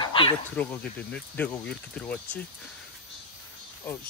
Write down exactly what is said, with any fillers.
내가 들어가게 됐네. 내가 왜 이렇게 들어왔지? 어,